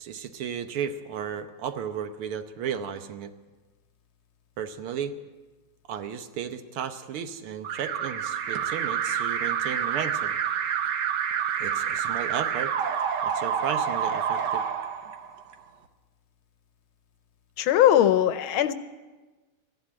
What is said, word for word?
It's easy to drift or overwork without realizing it. Personally, I use daily task lists and check-ins with teammates to maintain momentum. It's a small effort, but surprisingly effective. True. And